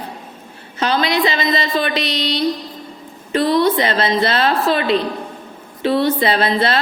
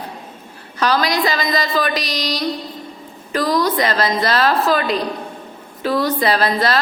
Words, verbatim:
How many sevens are fourteen? two sevens are fourteen. two sevens are